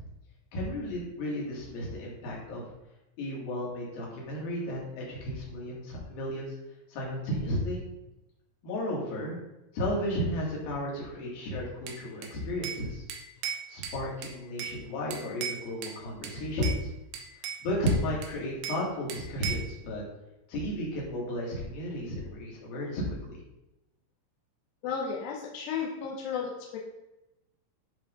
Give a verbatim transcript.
Can we really, really dismiss the impact of a well-made documentary that educates millions, millions simultaneously? Moreover, television has the power to create shared cultural experiences, sparking nationwide or even global conversations. Books might create thoughtful discussions, but T V can mobilize communities and raise awareness quickly. Well, yes, shared cultural experience